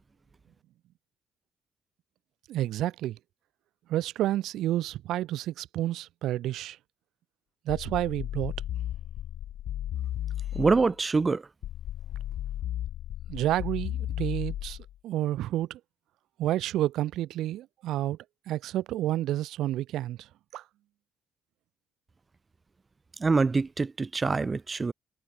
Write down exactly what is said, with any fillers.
Exactly. Restaurants use five to six spoons per dish. That's why we brought What about sugar? jaggery, dates, or fruit. White sugar completely out, except one dessert on weekend. I'm addicted to chai with sugar.